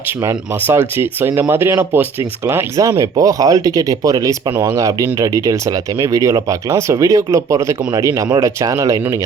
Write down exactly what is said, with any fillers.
Watchman, மசால்ச்சி, so இந்த மாதிரியான போஸ்டிங்ஸ்க்குலாம் exam எப்போ, ஹால் டிக்கெட் எப்போ ரிலீஸ் பண்ணுவாங்க அப்படின்ற டீட்டெயில்ஸ் எல்லாத்தையுமே வீடியோவில் பார்க்கலாம். ஸோ வீடியோக்குள்ளே போகிறதுக்கு முன்னாடி நம்மளோட சேனலை இன்னும் நீங்கள்